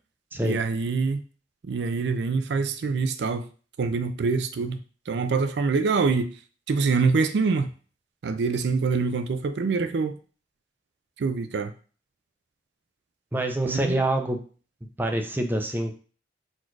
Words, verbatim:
E Sei. aí, e aí ele vem e faz serviço e tal, combina o preço, tudo. Então é uma plataforma legal e, tipo assim, eu não conheço nenhuma. A dele, assim, quando ele me contou, foi a primeira que eu, que eu vi, cara. Mas não seria Então, algo parecido assim